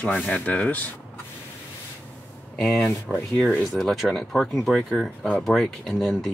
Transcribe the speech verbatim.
line had those. And right here is the electronic parking breaker uh, brake, and then the